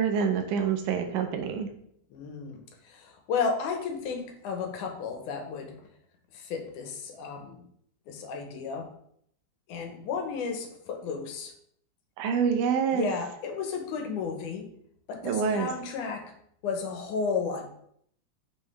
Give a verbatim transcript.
than the films they accompany? Mm. Well, I can think of a couple that would fit this um, this idea, and one is Footloose. Oh yes. Yeah, it was a good movie, but the It was. soundtrack was a whole lot